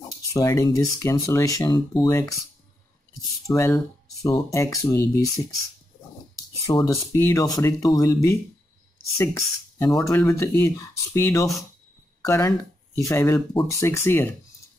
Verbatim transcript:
So adding this cancellation, two x, it's twelve, so x will be six. So the speed of Ritu will be six. And what will be the speed of current? If I will put six here,